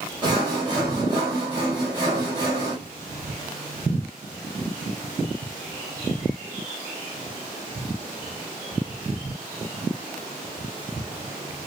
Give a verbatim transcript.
(no speech)